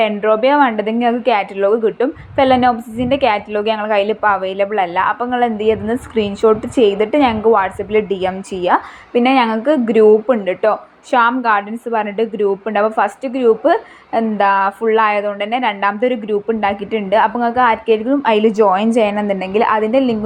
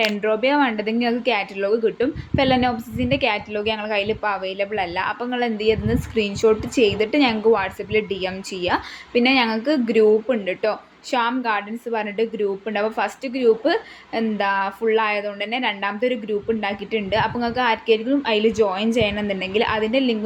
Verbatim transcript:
ഡെൻഡ്രോബിയ വേണ്ടതെങ്കിൽ ഞങ്ങൾക്ക് കാറ്റലോഗ് കിട്ടും. ഫെലനോപ്സിസിൻ്റെ കാറ്റലോഗ് ഞങ്ങളുടെ കയ്യിൽ ഇപ്പോൾ അവൈലബിൾ അല്ല. അപ്പോൾ നിങ്ങൾ എന്ത് ചെയ്യുന്നത് സ്ക്രീൻഷോട്ട് ചെയ്തിട്ട് ഞങ്ങൾക്ക് വാട്സപ്പിൽ ഡി എം ചെയ്യുക. പിന്നെ ഞങ്ങൾക്ക് ഗ്രൂപ്പ് ഉണ്ട് കേട്ടോ, ഷ്യാം ഗാർഡൻസ് പറഞ്ഞിട്ട് ഗ്രൂപ്പ് ഉണ്ട്. അപ്പോൾ ഫസ്റ്റ് ഗ്രൂപ്പ് എന്താ ഫുള്ളായതുകൊണ്ട് തന്നെ രണ്ടാമത്തെ ഒരു ഗ്രൂപ്പ് ഉണ്ടാക്കിയിട്ടുണ്ട്. അപ്പോൾ നിങ്ങൾക്ക് ആർക്കെങ്കിലും അതിൽ ജോയിൻ ചെയ്യണമെന്നുണ്ടെങ്കിൽ അതിൻ്റെ ലിങ്ക്